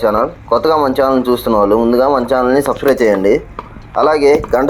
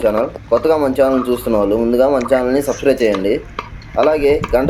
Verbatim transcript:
Channel కొత్తగా మన channel చూస్తున్న వాళ్ళు ముందుగా మన ఛానల్ని సబ్స్క్రైబ్ చేయండి. అలాగే గంట